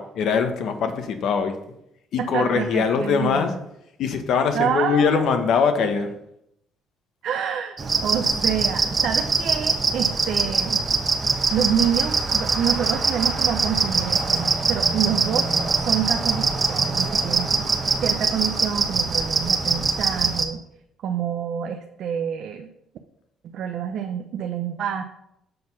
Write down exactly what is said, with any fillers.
era de los que más participaba, ¿viste? Y corregía a los demás y si estaban haciendo bulla los mandaba a callar. O sea, ¿sabes qué? Este, los niños, nosotros tenemos como consumir, pero los dos son casos de cierta condición, como problemas de aprendizaje, como este, problemas de, de lenguaje.